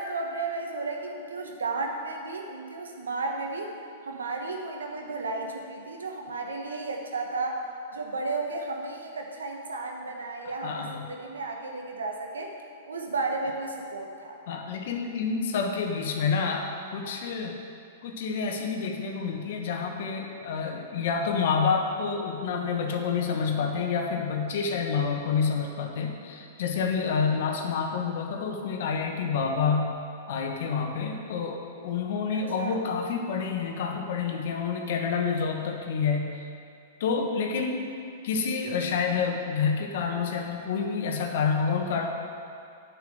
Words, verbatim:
Problem raise हो रहा है कि उनकी उस डांट में भी, उनकी उस मार में भी हमारी कोई ना कोई भलाई छुपी थी, जो हमारे लिए ही अच्छा था, जो बड़े हो गए हमें एक अच्छा इंसान बनाए या हम जिंदगी में आगे लेके जा सके, उस बारे में हमें सपोर्ट था। हाँ, लेकिन इन सब के बीच में ना कुछ कुछ चीज़ें ऐसी भी देखने को मिलती है जहाँ पे अ, या तो माँ बाप उतना अपने बच्चों को नहीं समझ पाते हैं या फिर बच्चे शायद माँ बाप को नहीं समझ पाते हैं। जैसे अभी लास्ट महाकुंभ हुआ था तो उसमें एक आई आई टी बाबा आए थे वहाँ पे, तो उन्होंने, और वो काफ़ी पढ़े हैं, काफ़ी पढ़े लिखे हैं, उन्होंने कनाडा में जॉब तक की है, तो लेकिन किसी शायद घर के कारण से या फिर कोई भी ऐसा कारण होगा, उन कारण